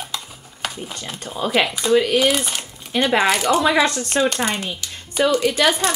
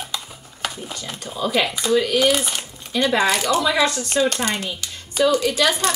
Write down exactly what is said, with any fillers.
Be gentle. Okay, so it is in a bag. Oh my gosh, it's so tiny. So it does have